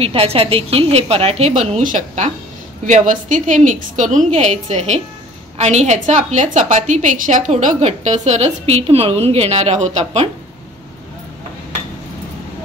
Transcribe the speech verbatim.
पिठाच्या देखील हे पराठे बनवू शकता। व्यवस्थित हे मिक्स करून घ्यायचे आहे आणि ह्याचं आपल्या चपातीपेक्षा थोडं घट्टसरच पीठ मळून घेणार आहोत आपण।